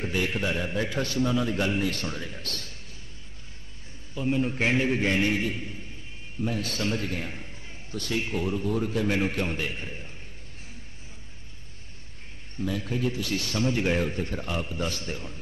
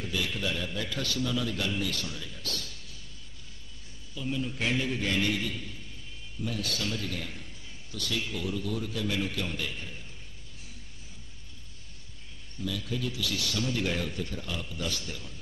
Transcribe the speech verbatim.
ਦੇਖਦਾ ਰਿਹਾ, ਬੈਠਾ ਸੀ, ਮੈਂ ਉਹਨਾਂ ਦੀ ਗੱਲ ਨਹੀਂ ਸੁਣ ਰਿਹਾ ਸੀ। ਉਹ ਮੈਨੂੰ ਕਹਿਣ ਲੱਗੇ, ਗੈਣੀ ਜੀ ਮੈਂ ਸਮਝ ਗਿਆ ਤੁਸੀਂ ਘੂਰ ਘੂਰ ਕੇ ਮੈਨੂੰ ਕਿਉਂ ਦੇਖ ਰਹੇ ਹੋ। ਮੈਂ ਕਿਹਾ ਜੇ ਤੁਸੀਂ ਸਮਝ ਗਏ ਹੋ ਤੇ ਫਿਰ ਆਪ ਦੱਸ ਦਿਓ ਹੁਣ।